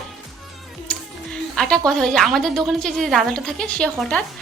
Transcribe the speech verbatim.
একটা কথা হয়েছে, আমাদের দোকানে যে দাদাটা থাকে সে হঠাৎ